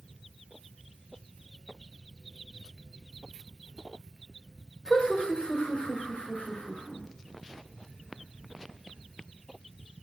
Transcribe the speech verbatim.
(no speech)